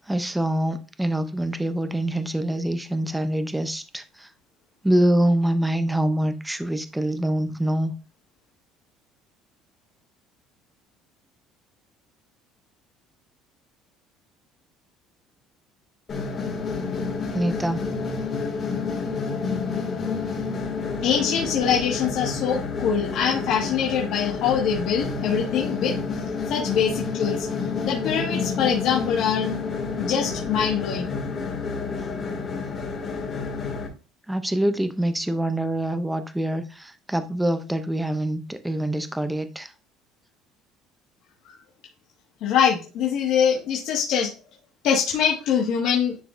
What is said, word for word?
I saw a documentary about ancient civilizations and it just blew my mind how much we still don't know. Anita. Ancient civilizations are so cool. I am fascinated by how they built everything with such basic tools. The pyramids, for example, are just mind blowing. Absolutely, it makes you wonder uh, what we are capable of that we haven't even discovered yet. Right. This is a it's a test, testament to human